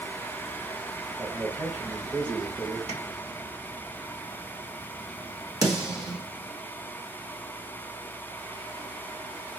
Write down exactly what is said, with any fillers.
But my attention is busy with the work.